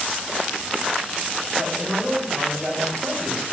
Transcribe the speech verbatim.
But in my own mind, I am happy.